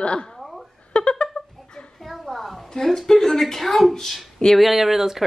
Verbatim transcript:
No. It's a pillow. That's bigger than a couch. Yeah, we gotta get rid of those curtains.